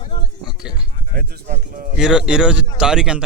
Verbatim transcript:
Okay ఈరోజు తారీఖు ఎంత?